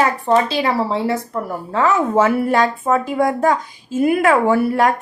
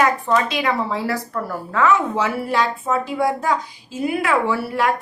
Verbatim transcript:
லேக் ஃபார்ட்டியை நம்ம மைனஸ் பண்ணோம்னா one lakh forty வருதா? இந்த ஒன் லேக்